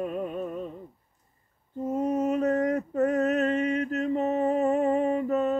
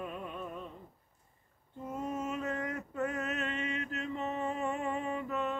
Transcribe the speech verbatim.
Tous les pays du monde